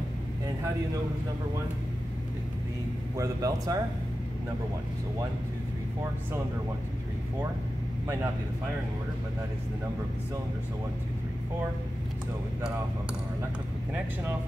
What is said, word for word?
And how do you know who's number one? The, the, where the belts are? Number one. So one, two, three, four. Cylinder one, two, three, four. Might not be the firing order, but that is the number of the cylinder. So one, two, three, four. So we've got off of our electrical connection off.